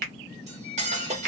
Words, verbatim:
(no speech)